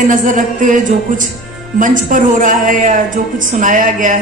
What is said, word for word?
नजर रखते हुए जो कुछ मंच पर हो रहा है या जो कुछ सुनाया गया है